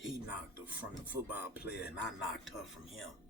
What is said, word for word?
He knocked her from the football player, and I knocked her from him.